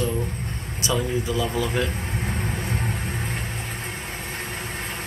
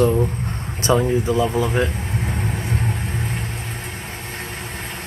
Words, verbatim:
So, I'm telling you the level of it.